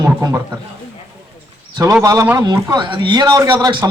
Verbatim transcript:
ಮುಡ್ಕೊಂಡ್ ಬರ್ತಾರೆ. ಚಲೋ ಬಾಲ ಮಾಡ ಮುಡ್ಕೊ ಅದು ಏನ್ ಅವ್ರಿಗೆ ಅದ್ರಾಗ